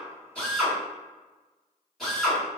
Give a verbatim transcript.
(no speech)